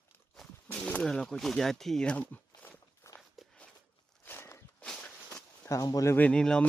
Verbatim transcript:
เราก็จะย้ายที่นะครับทางบริเวณนี้เรา